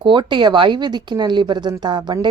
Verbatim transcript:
ಕೋಟೆಯ ವಾಯುವ್ಯ ದಿಕ್ಕಿನಲ್ಲಿ ಬರೆದಂತಹ ಬಂಡೆ